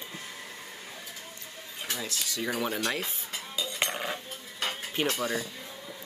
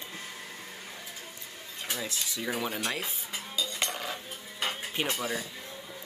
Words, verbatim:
Alright, so you're going to want a knife, peanut butter,